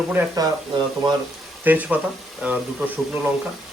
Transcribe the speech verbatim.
উপরে একটা তোমার তেজপাতা, দুটো শুকনো লঙ্কা,